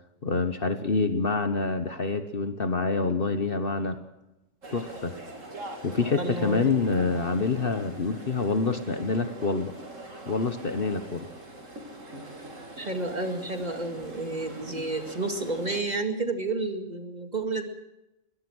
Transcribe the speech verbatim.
ومش عارف ايه المعنى ده، حياتي وانت معايا والله ليها معنى. تحفة. وفي حتة كمان آه، عاملها بيقول فيها والله اشتقنا لك والله، والله اشتقنا لك والله. حلوة أوي، حلوة أوي. إيه دي في نص الأغنية يعني كده بيقول جملة